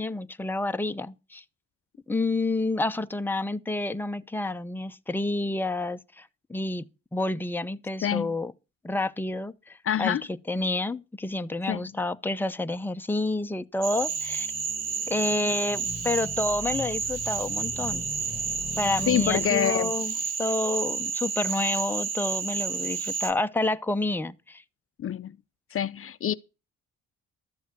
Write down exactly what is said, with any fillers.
mucho la barriga. Mm, afortunadamente no me quedaron ni estrías y volví a mi Sí, peso rápido al ajá, que tenía, que siempre me ha sí, gustado pues hacer ejercicio y todo, eh, pero todo me lo he disfrutado un montón. Para sí, mí ha porque sido todo súper nuevo, todo me lo he disfrutado, hasta la comida. mira, sí, y